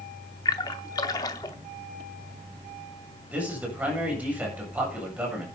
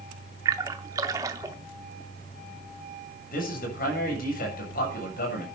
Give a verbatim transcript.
This is the primary defect of popular government.